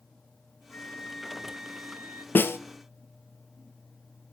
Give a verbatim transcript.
(no speech)